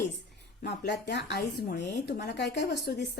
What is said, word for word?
Eyes. मग आपल्या त्या आईजमुळे तुम्हाला काय काय वस्तू दिसतात